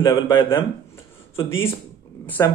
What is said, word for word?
level by them. So these samples